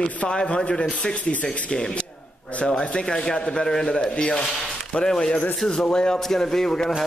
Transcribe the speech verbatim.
five hundred sixty-six games. So I think I got the better end of that deal. But anyway, yeah, this is the layout's going to be. We're going to have